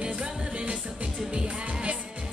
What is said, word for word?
It's relevant, it's something to be had.